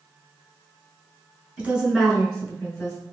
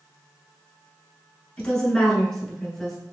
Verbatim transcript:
"It doesn't matter," said the princess.